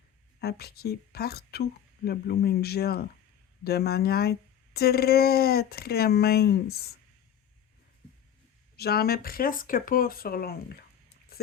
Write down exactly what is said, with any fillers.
appliquer partout le Blooming Gel de manière très, très mince. J'en mets presque pas sur l'ongle.